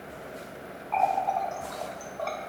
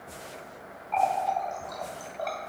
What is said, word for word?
(no speech)